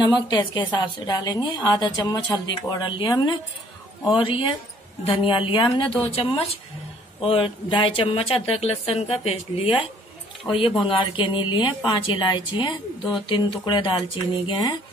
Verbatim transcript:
नमक टेस्ट के हिसाब से डालेंगे। आधा चम्मच हल्दी पाउडर लिया हमने और ये धनिया लिया हमने दो चम्मच और ढाई चम्मच अदरक लहसुन का पेस्ट लिया है और ये भंगार के नहीं लिए, पांच इलायची है, दो तीन टुकड़े दालचीनी के हैं।